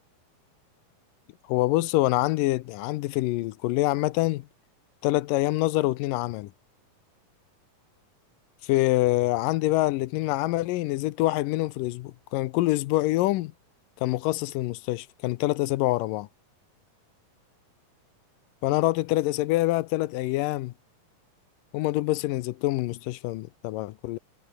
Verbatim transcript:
هو بص، هو انا عندي عندي في الكليه عامه تلات ايام نظر واتنين عملي. في عندي بقى الاتنين العملي نزلت واحد منهم في الاسبوع، كان كل اسبوع يوم كان مخصص للمستشفى، كان تلات اسابيع ورا بعض. فانا رحت التلات اسابيع بقى بتلات ايام، هما دول بس اللي نزلتهم من المستشفى تبع الكليه.